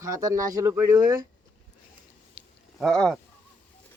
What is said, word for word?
ખાતર નાખેલું પડ્યું છે. હા